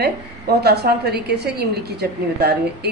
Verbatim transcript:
बहुत आसान तरीके से इमली की चटनी बता रही हूँ।